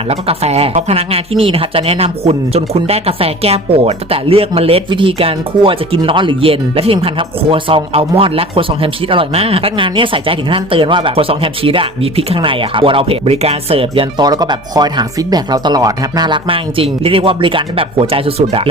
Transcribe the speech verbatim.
แล้วก็กาแฟเพราะพนักงานที่นี่นะครับจะแนะนำคุณจนคุณได้กาแฟแก้ปวดตั้งแต่เลือกเมล็ดวิธีการคั่วจะกินร้อนหรือเย็นและที่สำคัญครับครัวซองอัลมอนด์และครัวซองแฮมชีสอร่อยมากพนักงานเนี่ยใส่ใจถึงขั้นเตือนว่าแบบครัวซองแฮมชีสอ่ะมีพริกข้างในอะครับตัวเราเพจบริการเสิร์ฟยันโตแล้วก็แบบคอยถามฟีดแบ็กเราตลอดนะครับน่ารักมากจริงๆเรียกได้ว่าบริการได้แบบหัวใจสุดๆอะ